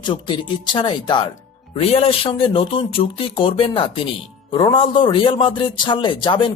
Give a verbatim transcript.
চুক্তির ইচ্ছা নেই তার। রিয়ালের সঙ্গে নতুন চুক্তি করবেন না তিনি। রোনালদো রিয়াল মাদ্রিদ ছাড়লে যাবেন